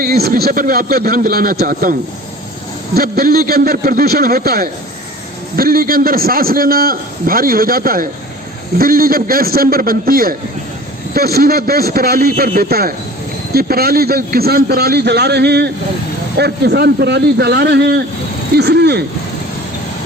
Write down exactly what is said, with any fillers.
इस विषय पर मैं आपको ध्यान दिलाना चाहता हूं। जब दिल्ली के अंदर प्रदूषण होता है, दिल्ली के अंदर सांस लेना भारी हो जाता है, दिल्ली जब गैस चैम्बर बनती है तो सीधा दोष पराली पर देता है कि पराली किसान पराली जला रहे हैं और किसान पराली जला रहे हैं इसलिए